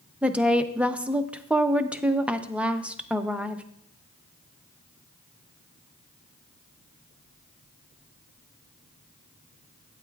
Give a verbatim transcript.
The day thus looked forward to at last arrived.